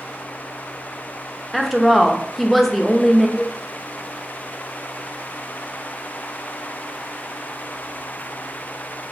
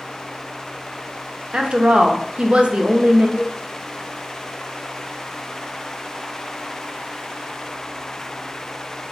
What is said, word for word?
After all, he was the only man.